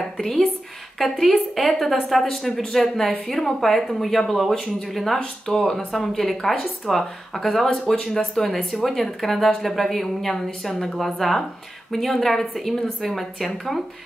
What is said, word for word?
Catrice. Catrice — это достаточно бюджетная фирма, поэтому я была очень удивлена, что на самом деле качество оказалось очень достойное. Сегодня этот карандаш для бровей у меня нанесен на глаза. Мне он нравится именно своим оттенком.